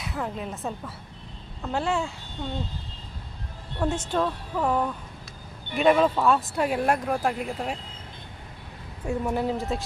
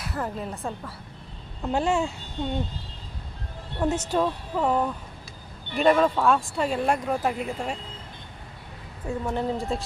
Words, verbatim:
ಆಗಲಿಲ್ಲ ಸ್ವಲ್ಪ. ಆಮೇಲೆ ಒಂದಿಷ್ಟು ಗಿಡಗಳು ಫಾಸ್ಟಾಗಿ ಎಲ್ಲ ಗ್ರೋತ್ ಆಗ್ಲಿಕ್ಕತ್ತವೆ. ಇದು ಮೊನ್ನೆ ನಿಮ್ಮ ಜೊತೆ